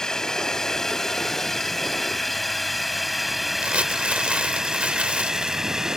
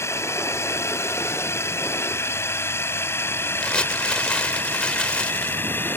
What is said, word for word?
(no speech)